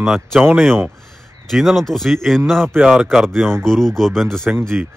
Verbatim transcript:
ਚਾਹੁੰਦੇ ਹੋ, ਜਿਨ੍ਹਾਂ ਨੂੰ ਤੁਸੀਂ ਇੰਨਾ ਪਿਆਰ ਕਰਦੇ ਹੋ, ਗੁਰੂ ਗੋਬਿੰਦ ਸਿੰਘ ਜੀ